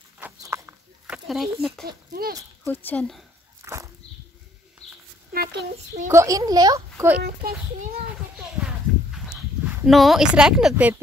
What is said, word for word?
Pregnant. Hujan. Go in, Leo. Go in. No, it's pregnant, baby.